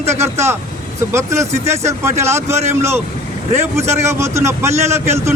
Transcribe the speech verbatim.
కర్త బత్తుల సిద్ధేశ్వర్ పటేల్ ఆధ్వర్యంలో రేపు జరగబోతున్న పల్లెలోకి వెళ్తున్న